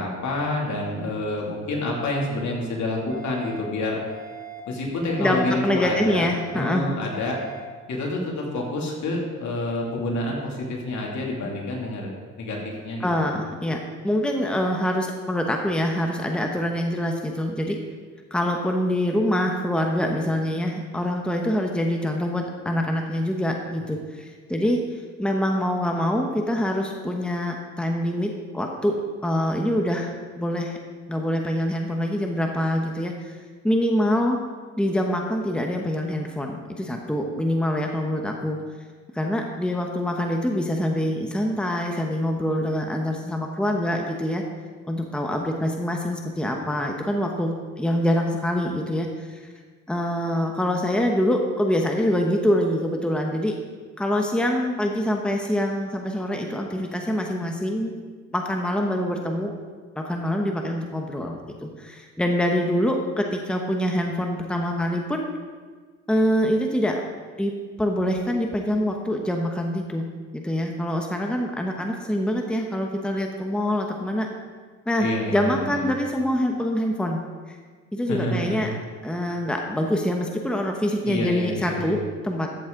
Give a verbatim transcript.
Apa dan, eee, mungkin apa yang sebenarnya bisa dilakukan gitu biar meskipun teknologi Dampak itu negatifnya ya? ada Heeh. mhm, ada, kita tuh tetap fokus ke, eee, penggunaan positifnya aja dibandingkan dengan negatifnya gitu. Eee, iya. Mungkin, eee, harus menurut aku ya, harus ada aturan yang jelas gitu. Jadi, kalaupun di rumah, keluarga misalnya ya, orang tua itu harus jadi contoh buat anak-anaknya juga gitu. Jadi, memang mau nggak mau kita harus punya time limit waktu, eee, ini udah boleh nggak boleh pegang handphone lagi jam berapa gitu ya. Minimal di jam makan tidak ada yang pegang handphone, itu satu, minimal ya kalau menurut aku. Karena di waktu makan itu bisa sambil santai, sambil ngobrol dengan antar sesama keluarga gitu ya, untuk tahu update masing-masing seperti apa, itu kan waktu yang jarang sekali gitu ya. Eee, kalau saya dulu kebiasaannya juga gitu lagi kebetulan. Jadi, kalau siang, pagi sampai siang, sampai sore itu aktivitasnya masing-masing, makan malam baru bertemu, makan malam dipakai untuk ngobrol gitu. Dan dari dulu ketika punya handphone pertama kali pun, eee, itu tidak diperbolehkan dipegang waktu jam makan itu, gitu ya. Kalau sekarang kan anak-anak sering banget ya kalau kita lihat ke mall atau ke mana, nah Iya jam iya iya makan tapi iya. semua hand pegang handphone. Itu juga kayaknya, eee, nggak bagus ya meskipun orang fisiknya Iya jadi iya iya. satu tempat